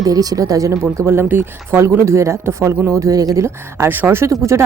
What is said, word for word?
দেরি ছিল, তাই জন্য বোনকে বললাম তুই ফলগুলো ধুয়ে রাখ, তো ফলগুলো ও ধুয়ে রেখে দিল। আর সরস্বতী পুজোটা